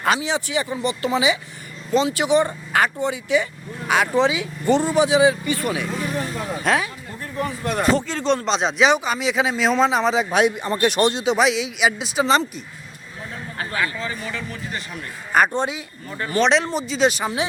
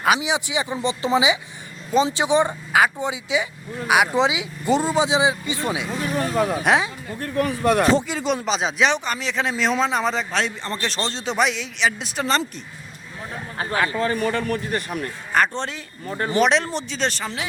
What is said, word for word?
আমি আছি এখন বর্তমানে পঞ্চগড় আটোয়ারিতে, আটোয়ারি গরুর বাজারের পিছনে, হ্যাঁ ফকিরগঞ্জ বাজার। যাই হোক, আমি এখানে মেহমান, আমার এক ভাই আমাকে সহযোগিতা। ভাই, এই অ্যাড্রেসটার নাম কি? আটোয়ারি মডেল মসজিদের সামনে। আটোয়ারি মডেল মসজিদের সামনে।